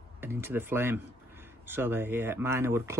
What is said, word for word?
and into the flame. So the uh, miner would close